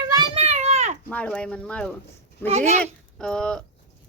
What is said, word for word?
माळव आहे म्हण माळव म्हणजे